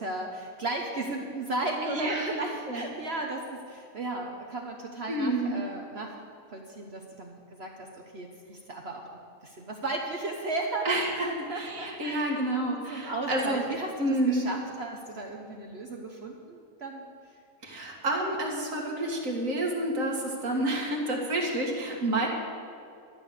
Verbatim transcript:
der Gleichgesinnten sein oder Ja. ja, das ist ja, kann man total nach Mhm. äh, nachvollziehen, dass du dann gesagt hast: „Okay, jetzt riecht's ja aber auch 'n bisschen was Weibliches her.“ Ja, genau. Zum Also, Ausgleich. Wie hast du das hm geschafft? Hattest du da irgendwie 'ne Lösung gefunden dann? Ähm, also, es war wirklich gewesen, dass es dann tatsächlich mein